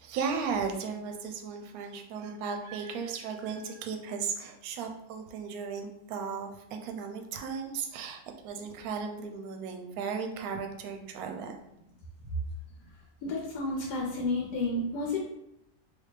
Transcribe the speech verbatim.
Yeah, there was this one French film about baker struggling to keep his shop open during tough economic times. It was incredibly moving, very character driven. That sounds fascinating. Was it